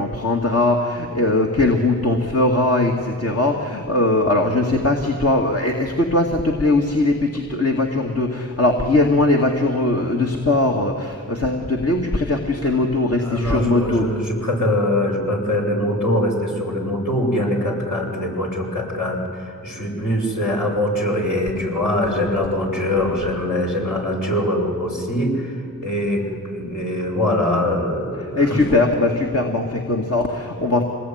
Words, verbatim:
prendra, euh, quelle route on fera, et cetera. Euh, alors je ne sais pas si toi, est-ce que toi ça te plaît aussi les petites, les voitures de, alors brièvement les voitures de sport, ça te plaît ou tu préfères plus les motos, rester ah, sur je, moto? Je, je, préfère, je préfère les motos, rester sur les motos ou bien les quatre-quatre, les voitures quatre-quatre. Je suis plus aventurier, tu vois, j'aime l'aventure, j'aime la nature aussi, et, et voilà. Et super, bah super, bah on fait comme ça, on va